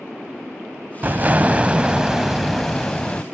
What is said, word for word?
(no speech)